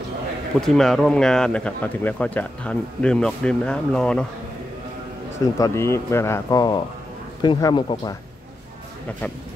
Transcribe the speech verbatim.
ผู้ที่มาร่วมงานนะครับมาถึงแล้วก็จะทานดื่มดอกดื่มน้ำรอเนาะซึ่งตอนนี้เวลาก็เพิ่งห้าโมงกว่าๆนะครับ